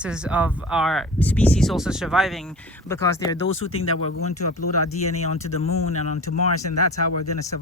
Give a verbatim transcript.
of our species also surviving, because there are those who think that we're going to upload our D N A onto the moon and onto Mars, and that's how we're going to survive.